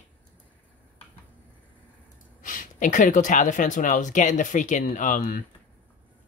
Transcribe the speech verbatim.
And critical tower defense when I was getting the freaking, um,